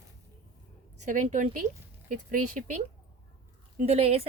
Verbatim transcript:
Seven twenty with free shipping. ఇందులో ఏ